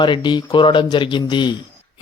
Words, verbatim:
రెడ్డి కోరడం జరిగింది.